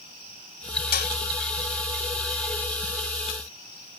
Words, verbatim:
(no speech)